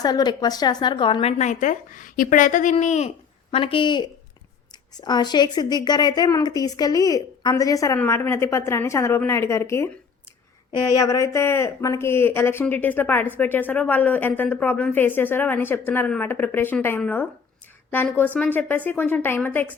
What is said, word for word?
అసలు రిక్వెస్ట్ చేస్తున్నారు గవర్నమెంట్ని అయితే. ఇప్పుడైతే దీన్ని మనకి షేక్ సిద్దిక్ గారు అయితే మనకి తీసుకెళ్ళి అందజేశారనమాట వినతి పత్రాన్ని చంద్రబాబు నాయుడు గారికి. ఎవరైతే మనకి ఎలక్షన్ డ్యూటీస్లో పార్టిసిపేట్ చేశారో వాళ్ళు ఎంతెంత ప్రాబ్లం ఫేస్ చేశారో అవన్నీ చెప్తున్నారనమాట ప్రిపరేషన్ టైంలో. దానికోసం అని చెప్పేసి కొంచెం టైం అయితే